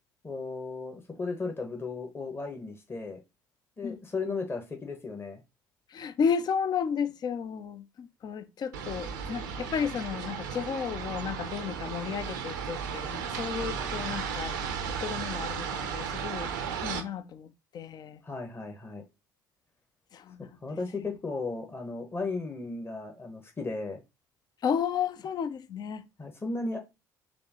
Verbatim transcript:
おそこで採れたブドウをワインにして、で、うん。それ飲めたら素敵ですよね。ね、そうなんですよ。なんかちょっと、なやっぱりそのなんか地方をなんかどうにか盛り上げていくっていう、なんかそういうこうなんか試みもあるみたいですごいいいなと思って。はいはいはい。そうそっか、なんです私結よ。構、あの、ワインが、あの、好きで、ああ、そうなんですね。はい、そんなに